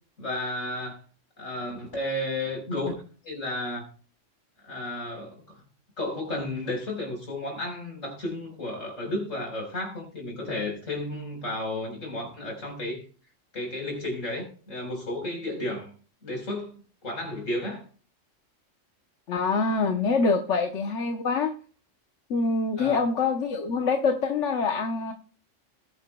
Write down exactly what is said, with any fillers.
Và, ờ, về đồ ăn thì là, ờ, c cậu có cần đề xuất về một số món ăn đặc trưng của ở Đức và ở Pháp không? Thì mình có thể thêm vào những cái món ở trong cái cái cái lịch trình đấy, ờ, một số cái địa điểm đề xuất quán ăn nổi tiếng á. À, nếu được vậy thì hay quá. Ừm, thế Ờ. ông có ví dụ hôm đấy tôi tính là ăn